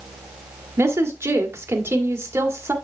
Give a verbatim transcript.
Missus Jewkes continues still